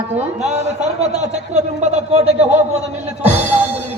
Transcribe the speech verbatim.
ನಾನು ಸರ್ವತಾ ಚಕ್ರಬಿಂಬದ ಕೋಟೆಗೆ ಹೋಗುವುದನ್ನು ನಿಲ್ಲಿಸುವುದಿಲ್ಲ.